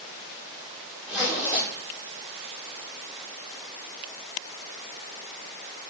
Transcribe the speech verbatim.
(no speech)